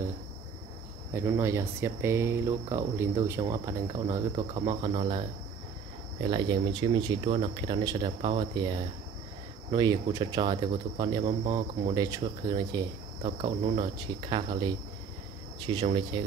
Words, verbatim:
vậy lúc này giờ xếp bé lúc cậu liền từ trong áp đằng cậu nói cáiตัวcậu mắc nó là vậy lại giờ mình chưa mình chỉ đua nó khi đó nó sẽ được bao thì nuôi yêu cụ trò trò thì cụ tụi con em mắm mò cũng muốn để chuộtคือnày chị tao cậu nó chỉ khá khá li chỉ trong này chị